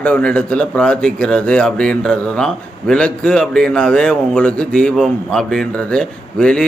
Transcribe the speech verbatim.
ஆண்டவனிடத்தில் பிரார்த்திக்கிறது அப்படின்றது தான். விளக்கு அப்படின்னாவே உங்களுக்கு தீபம் அப்படின்றது வெளி